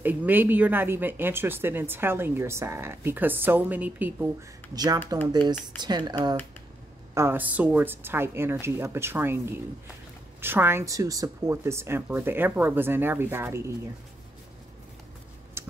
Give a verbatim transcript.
maybe you're not even interested in telling your side because so many people jumped on this Ten of uh, Swords type energy of betraying you, trying to support this Emperor. The Emperor was in everybody ear.